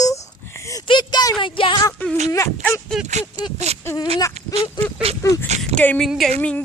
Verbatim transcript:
Viết cái mà dạ. Gaming gaming